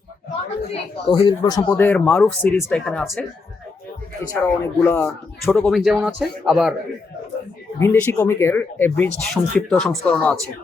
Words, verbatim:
তৌহিদুল সম্পদের মারুফ সিরিজটা এখানে আছে। এছাড়াও অনেকগুলা ছোট কমিক যেমন আছে, আবার ভিনদেশি কমিকের এ ব্রিজড সংক্ষিপ্ত সংস্করণও আছে।